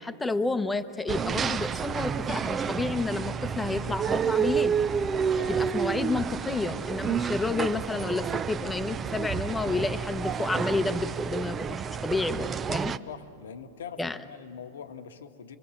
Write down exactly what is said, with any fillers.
حتى لو هو موافق يبقى برضه بيحصل له اتفاق. مش طبيعي ان لما الطفل هيطلع هيطلع بالليل، يبقى في مواعيد منطقيه، انما مش الراجل مثلا ولا الست يبقوا نايمين في سابع نومه ويلاقي حد فوق عمال يدبدب فوق دماغه. مش طبيعي برضه، فاهم؟ صح، لانه بتعرف يعني الموضوع انا بشوفه جدا